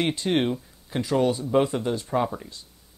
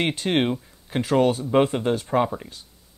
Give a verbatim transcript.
C two controls both of those properties.